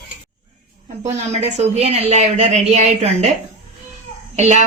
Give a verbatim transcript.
അപ്പോൾ നമ്മുടെ സുഹിയൻ എല്ലാം ഇവിടെ റെഡി ആയിട്ടുണ്ട്. എല്ലാ